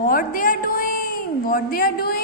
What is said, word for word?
What they are doing? What they are doing?